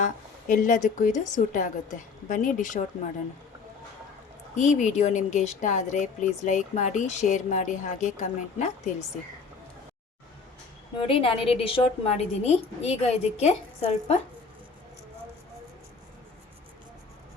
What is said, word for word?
ಎಲ್ಲದಕ್ಕೂ ಇದು ಸೂಟ್ ಆಗುತ್ತೆ. ಬನ್ನಿ ಡಿಶ್ ಔಟ್ ಮಾಡೋಣ. ಈ ವಿಡಿಯೋ ನಿಮಗೆ ಇಷ್ಟ ಆದರೆ ಪ್ಲೀಸ್ ಲೈಕ್ ಮಾಡಿ, ಶೇರ್ ಮಾಡಿ, ಹಾಗೆ ಕಮೆಂಟ್ನ ತಿಳಿಸಿ. ನೋಡಿ ನಾನಿಲ್ಲಿ ಡಿಶ್ ಔಟ್ ಮಾಡಿದ್ದೀನಿ. ಈಗ ಇದಕ್ಕೆ ಸ್ವಲ್ಪ